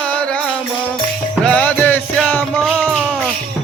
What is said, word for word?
Ram Radhe Shyam